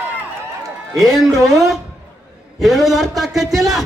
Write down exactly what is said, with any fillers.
ಏನ್ರು ಹೇಳೋದು ಅರ್ಥ ಆಕೈತಿಲ್ಲ?